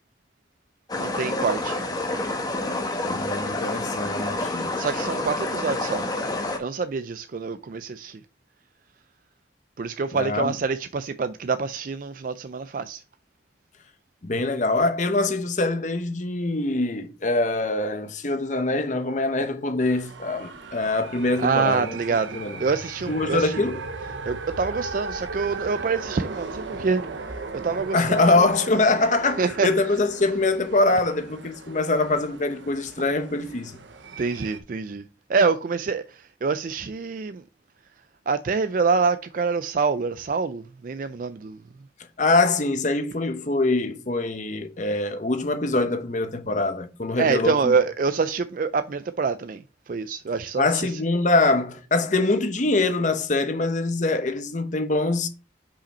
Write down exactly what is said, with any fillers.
Tem corte. Só que são quatro episódios só. Eu não sabia disso quando eu comecei a assistir. Por isso que eu falei é. que é uma série tipo assim, pra, que dá pra assistir num final de semana fácil. Bem legal. Eu não assisto série desde uh, Senhor dos Anéis, não, como é Anéis do Poder, a, a primeira temporada. Ah, tá ligado. Eu assisti um... Eu, assisti, eu, eu tava gostando, só que eu, eu parei de assistir, mano, não sei porquê. Eu tava gostando. Ótimo. Eu depois assisti a primeira temporada, depois que eles começaram a fazer um bocado de coisa estranha, ficou difícil. Entendi, entendi. É, eu comecei... Eu assisti... Até revelar lá que o cara era o Saulo. Era Saulo? Nem lembro o nome do... Ah, sim, isso aí foi, foi, foi é, o último episódio da primeira temporada. Quando é, então, que... eu, eu só assisti a primeira temporada também. Foi isso. Eu acho que só a segunda. Assim, tem muito dinheiro na série, mas eles, é, eles não têm bons